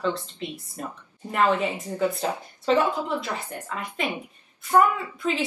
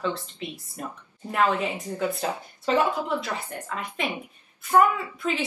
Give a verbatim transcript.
post be snug. Now we're getting to the good stuff. So I got a couple of dresses, and I think from previous